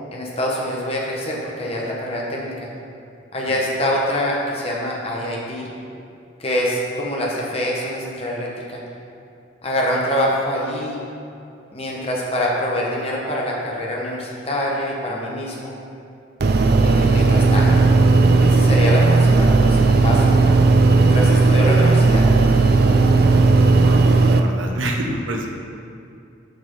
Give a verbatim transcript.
en Estados Unidos voy a ejercer porque allá es la carrera técnica. Allá está otra que se llama I I D, que es como la C F E, la Central Eléctrica. Agarré un trabajo allí, mientras para proveer dinero para la carrera universitaria y para mí mismo. Mientras tanto, esa sería la próxima cosa básica, mientras estudio la universidad.